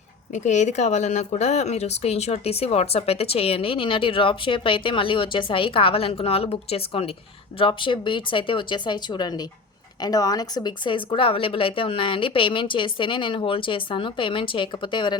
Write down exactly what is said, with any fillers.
మీకు ఏది కావాలన్నా కూడా మీరు స్క్రీన్ షాట్ తీసి వాట్సాప్ అయితే చేయండి. నిన్నటి డ్రాప్ షేప్ అయితే మళ్ళీ వచ్చేసాయి, కావాలనుకున్న వాళ్ళు బుక్ చేసుకోండి. డ్రాప్ షేప్ బీడ్స్ అయితే వచ్చేసాయి చూడండి. అండ్ ఆనెక్స్ బిగ్ సైజ్ కూడా అవైలబుల్ అయితే ఉన్నాయండి. పేమెంట్ చేస్తేనే నేను హోల్డ్ చేస్తాను, పేమెంట్ చేయకపోతే ఎవరైనా